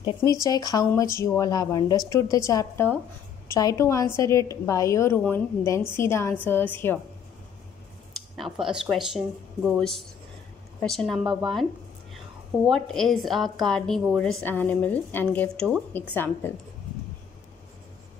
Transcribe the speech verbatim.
Let me check how much you all have understood the chapter. Try to answer it by your own, then see the answers here. Now first question goes, question number one. What is a carnivorous animal? And give two example.